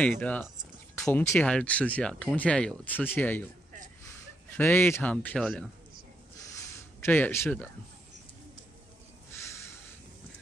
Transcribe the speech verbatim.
美的铜器还是瓷器啊？铜器也有，瓷器也有，非常漂亮。这也是的。